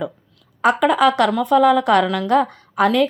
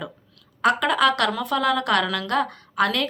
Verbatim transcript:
అక్కడ ఆ కర్మఫలాల కారణంగా అనేక